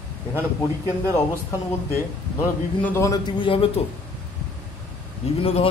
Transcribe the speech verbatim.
এখানে পরিকেন্দ্রের অবস্থান বলতে ধরো বিভিন্ন ধরনের ত্রিভুজ হবে, তো বিভিন্ন ধরনের